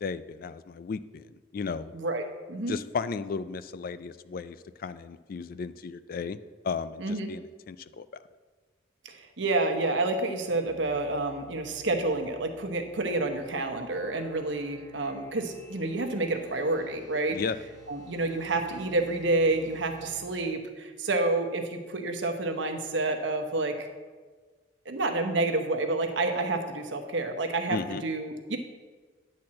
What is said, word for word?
day been? How's my week been? You know, Right. Mhm. just finding little miscellaneous ways to kinda infuse it into your day, um, and just being Mhm. intentional about it. Yeah, yeah, I like what you said about, um, you know, scheduling it, like, putting it putting it on your calendar and really, um 'cause, you know, you have to make it a priority, right? Yeah. Um, you know, you have to eat every day, you have to sleep, so if you put yourself in a mindset of, like not in a negative way, but, like, I I have to do self-care, like, I have to Mhm. do y